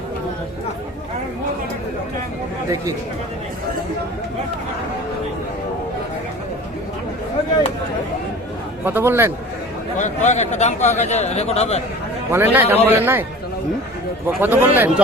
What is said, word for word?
देखिए কত বললেন? একটা দাম রেকর্ড হবে বলেন নাই, দাম বলেন নাই, কত বললেন?